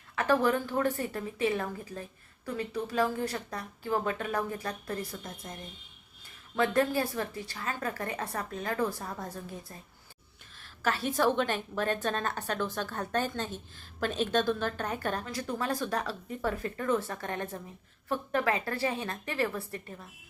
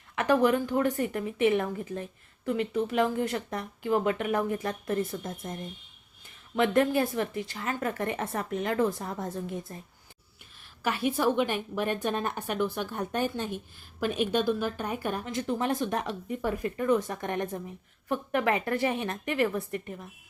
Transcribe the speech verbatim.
आता वरून थोडंसं इथं मी तेल लावून घेतलं आहे. तुम्ही तूप लावून घेऊ शकता किंवा बटर लावून घेतलात तरीसुद्धा चालेल. मध्यम गॅसवरती छान प्रकारे असा आपल्याला डोसा हा भाजून घ्यायचा आहे. काहीच अवघड नाही. बऱ्याच जणांना असा डोसा घालता येत नाही, पण एकदा दोनदा ट्राय करा, म्हणजे तुम्हाला सुद्धा अगदी परफेक्ट डोसा करायला जमेल. फक्त बॅटर जे आहे ना ते व्यवस्थित ठेवा.